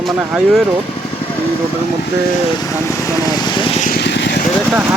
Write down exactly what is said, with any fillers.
মানে highway road, এই রোডের মধ্যে ধান শুকানো হচ্ছে। এর একটা